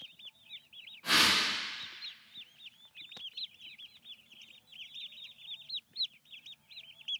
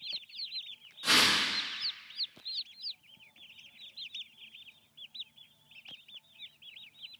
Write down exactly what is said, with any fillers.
(no speech)